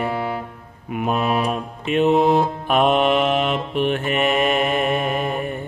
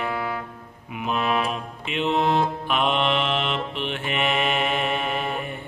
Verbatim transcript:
ਮਾਂ ਪਿਓ ਆਪ ਹੈ।